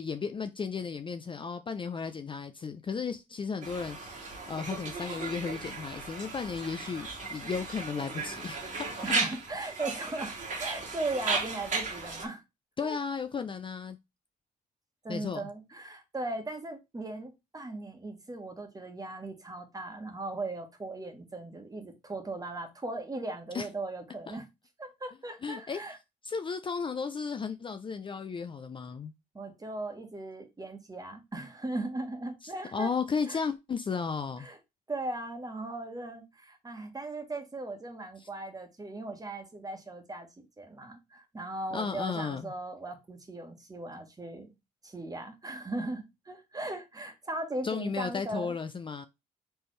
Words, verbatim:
演变，慢渐渐的演变成哦，半年回来检查一次。可是其实很多人，呃，他可能三个月就会去检查一次，因为半年也许有可能来不及。为什么？蛀牙已经来不及了吗？对啊，有可能啊。没错。对，但是连半年一次我都觉得压力超大，然后会有拖延症，就是一直拖拖拉拉，拖了一两个月都有可能。哎，是不是通常都是很早之前就要约好的吗？我就一直延期啊。哦，可以这样子哦。对啊，然后就哎，但是这次我就蛮乖的去，因为我现在是在休假期间嘛，然后我就想说我要鼓起勇气，我要去洗牙。超级终于没有再拖了是吗？